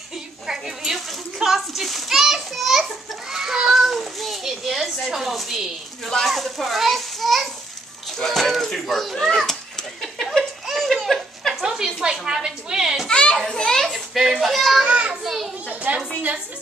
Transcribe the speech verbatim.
You cracking me up with the costume. This is Toby. It is Toby. Your life of the party. This is Toby. Like having two birthdays. I told you it's like having twins. It's very much. That's, that's